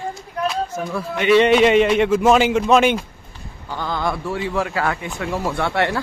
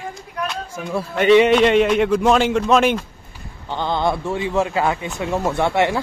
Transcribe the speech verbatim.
संगम, ये ये ये ये गुड मॉर्निंग गुड मॉर्निंग। दो रिवर का आके संगम हो जाता है ना,